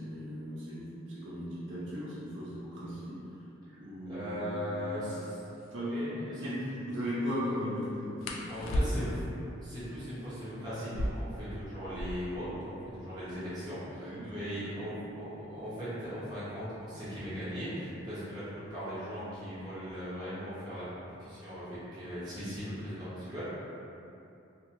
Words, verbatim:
C'est c'est c'est comme une dictature? C'est une fausse démocratie? Ou Heu, c c enfin, mais c'est vous avez quoi comme image de fausse en fait, démocratie? c'est c'est plus une fausse démocratie tant qu'on fait toujours les votes, on fait toujours les élections, Ouais. mais en en en fait, en fin de compte, on sait qui va gagner parce que la plupart des gens qui veulent réellement faire la compétition avec, heu, Sisi, le président du Suède